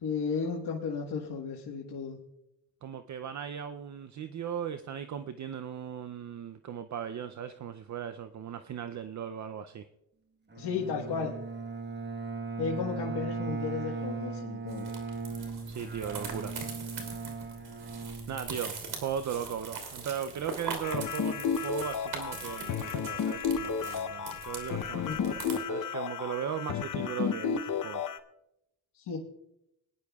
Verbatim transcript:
Sí, campeonatos porque sí y todo. Como que van ahí a un sitio y están ahí compitiendo en un como pabellón, ¿sabes? Como si fuera eso, como una final del LoL o algo así. Sí, tal cual. Y hay como campeones mundiales de geometría y todo. Sí, tío, locura. Nada, tío, juego todo loco, bro. Pero creo que dentro de los juegos es un juego así como que... ¿sabes? Como que lo veo más útil, bro, que muchos juegos. Sí.